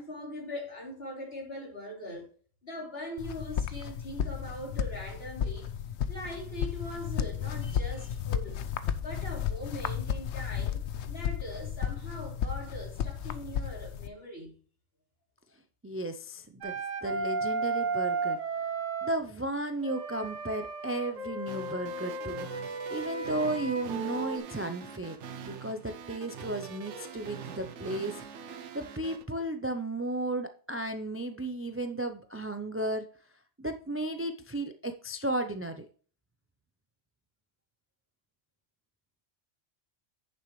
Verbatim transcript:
unforgettable, unforgettable burger, the one you still think about randomly, like it was uh, not just food, but a moment in time that uh, somehow got uh, stuck in your memory. Yes, that's the legendary burger. The one you compare every new burger to, even though you know it's unfair because the taste was mixed with the place, the people, the mood, and maybe even the hunger that made it feel extraordinary.